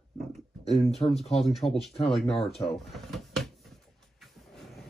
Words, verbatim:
in terms of causing trouble, she's kind of like Naruto.